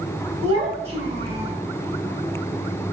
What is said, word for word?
Your turn.